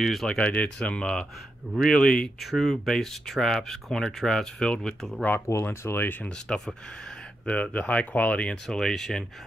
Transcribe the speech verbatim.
used, like I did, some uh, really true base traps, corner traps filled with the rock wool insulation, the stuff, the the high quality insulation.